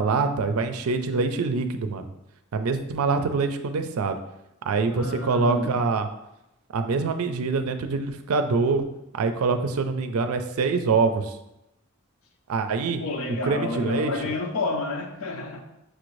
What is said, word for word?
lata vai encher de leite líquido, mano. A mesma lata do leite condensado. Aí você coloca a mesma medida dentro do liquidificador. Aí coloca, se eu não me engano, é seis ovos. Aí, Pô, o creme legal. de Agora vai leite, ganhando forma, né?